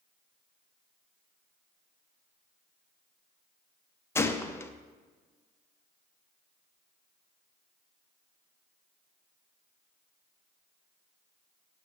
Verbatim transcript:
(no speech)